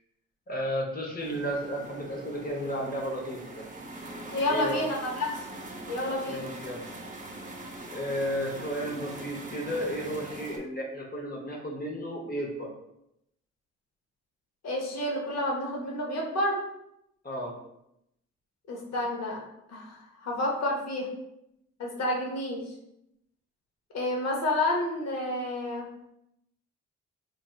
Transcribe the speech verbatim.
آه، اتصل بالناس اخليك اسالك يعني نلعب لعبه لطيفه كده. يلا بينا طب لحظة. يلا بينا. ماشي يلا. آه، سؤال بسيط كده، ايه هو الشيء اللي احنا كل ما بناخد منه بيكبر؟ ايه الشيء اللي كل ما بناخد منه بيكبر؟ اه. استنى، هفكر فيها، متستعجلنيش. إيه مثلا؟ إيه